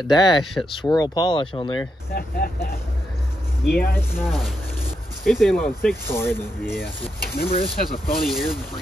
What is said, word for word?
Dash, that swirl polish on there. Yeah, it's nice. It's inline six car, isn't it? Yeah. Remember, this has a funny air